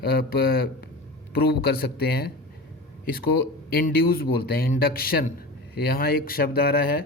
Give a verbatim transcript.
Prove कर सकते हैं। इसको इंड्यूस बोलते हैं, इंडक्शन। यहाँ एक शब्द आ रहा है